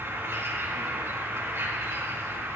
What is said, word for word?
(no speech)